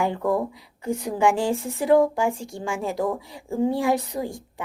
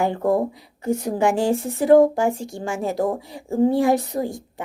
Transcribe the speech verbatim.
알고 그 순간에 스스로 빠지기만 해도 음미할 수 있다.